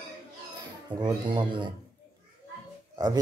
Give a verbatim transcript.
Good mummy. अभी